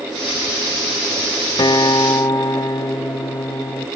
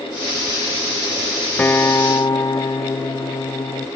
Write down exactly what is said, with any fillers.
(no speech)